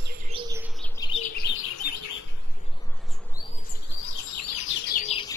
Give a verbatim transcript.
(no speech)